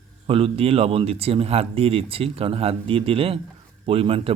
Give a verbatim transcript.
হলুদ দিয়ে লবণ দিচ্ছি, আমি হাত দিয়ে দিচ্ছি, কারণ হাত দিয়ে দিলে পরিমাণটা